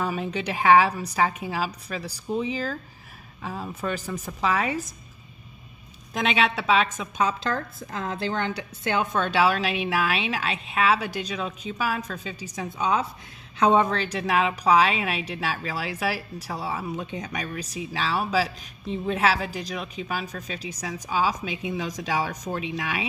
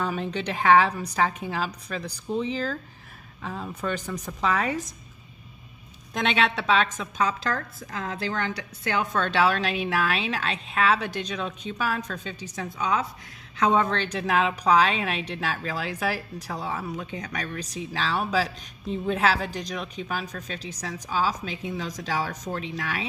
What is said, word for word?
um, and good to have. I'm stocking up for the school year um, for some supplies. Then I got the box of Pop-Tarts. Uh, they were on sale for a dollar ninety-nine. I have a digital coupon for fifty cents off. However, it did not apply, and I did not realize that until I'm looking at my receipt now. But you would have a digital coupon for fifty cents off, making those a dollar forty-nine.